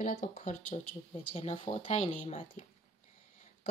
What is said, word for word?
પહેલાં તો ખર્ચો ચૂકવે છે, નફો થાય ને એમાંથી.